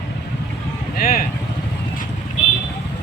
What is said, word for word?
Yeah.